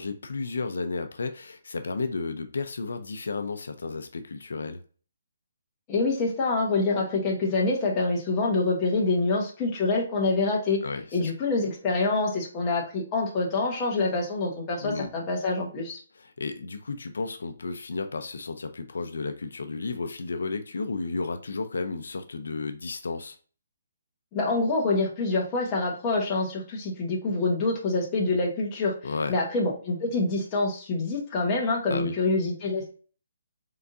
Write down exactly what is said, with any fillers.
plusieurs années après, ça permet de de percevoir différemment certains aspects culturels. Et oui, c'est ça, hein, relire après quelques années, ça permet souvent de repérer des nuances culturelles qu'on avait ratées. Ouais, Et c'est du coup, nos expériences et ce qu'on a appris entre-temps changent la façon dont on perçoit mmh. certains passages en plus. Et du coup, tu penses qu'on peut finir par se sentir plus proche de la culture du livre au fil des relectures ou il y aura toujours quand même une sorte de distance? Bah, en gros, relire plusieurs fois, ça rapproche, hein, surtout si tu découvres d'autres aspects de la culture. Mais Ouais. après, bon, une petite distance subsiste quand même, hein, comme Ah une oui. curiosité